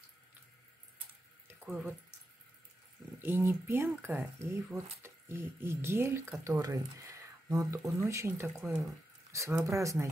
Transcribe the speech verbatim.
Такой вот и не пенка, и вот и, и гель, который, но он очень такой своеобразный.